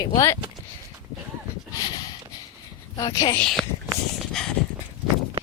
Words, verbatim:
Wait, what? Okay.